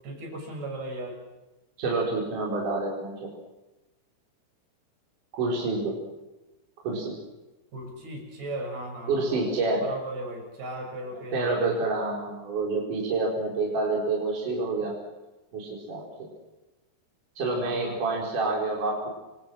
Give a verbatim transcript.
Tricky question लग रहा है यार। चलो ठीक है, हम बता देते हैं। चलो कुर्सी, कुर्सी कुर्सी चेयर। हाँ हाँ कुर्सी चेयर बराबर है भाई। चार पैरों पे पैरों पे खड़ा, वो जो पीछे अपने टेका लेते वो सिर हो गया उस हिसाब से। चलो मैं एक पॉइंट से आगे, अब आप